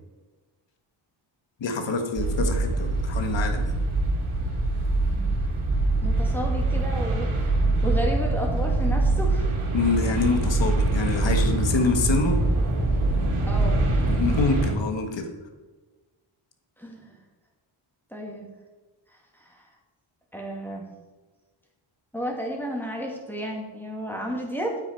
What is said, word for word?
دي حفلات في كذا حته حوالين العالم يعني. متصابي كده وغريب الاطوار في نفسه. يعني متصابي يعني عايش سن من سنه. اه ممكن اه نقول كده. طيب آه هو تقريبا انا عرفته يعني هو عمرو دياب.